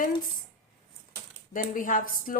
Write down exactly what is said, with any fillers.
then we have slow